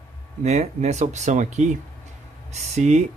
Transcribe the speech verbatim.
né, nessa opção aqui, se